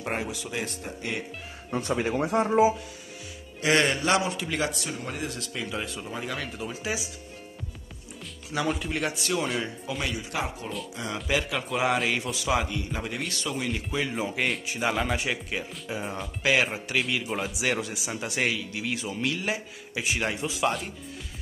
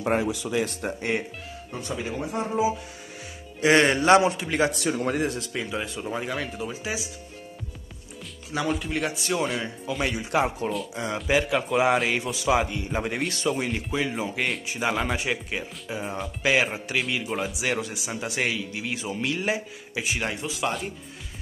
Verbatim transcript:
imparare questo test e non sapete come farlo, eh, la moltiplicazione, come vedete si è spento adesso automaticamente dopo il test. La moltiplicazione, o meglio il calcolo eh, per calcolare i fosfati l'avete visto, quindi quello che ci dà l'Anna Checker eh, per tre virgola zero sessantasei diviso mille e ci dà i fosfati.